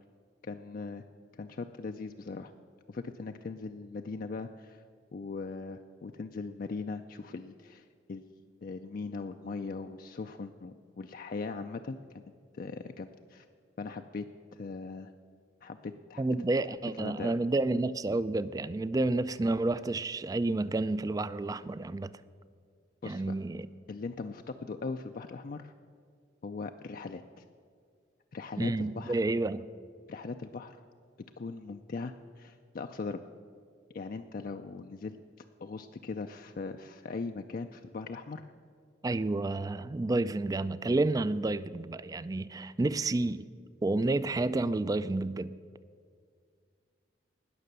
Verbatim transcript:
كان كان شط لذيذ بصراحة. وفكرة إنك تنزل المدينة بقى و... وتنزل المارينا تشوف ال... ال- المينا والمية والسفن والحياة عامة كانت آه، جامدة. فأنا حبيت آه، حبيت انا حبيت متضايق الكلام انا ده أنا أوي. متضايق من نفسي قوي بجد، يعني متضايق من نفسي ان انا ما روحتش اي مكان في البحر الاحمر عامه بص بقى، يعني. اللي أنت مفتقده قوي في البحر الأحمر هو الرحلات. رحلات امم زي البحر. ايه بقى؟ رحلات البحر بتكون ممتعة لأقصى درجة. يعني أنت لو نزلت غصت كده في في أي مكان في البحر الأحمر. ايوه، الدايفنج، اما كلمنا عن الدايفنج بقى يعني. نفسي وامنيه حياتي اعمل دايفنج بجد.